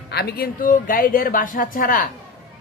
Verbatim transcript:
আমি কিন্তু গাইডের বাসা ছাড়া